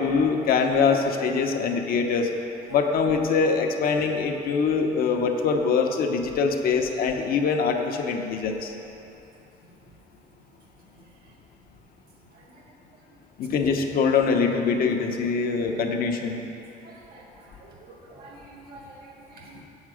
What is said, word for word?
to canvas, stages, and theaters. But now it's uh, expanding into uh, virtual worlds, digital space, and even artificial intelligence. You can just scroll down a little bit. You can see uh, continuation.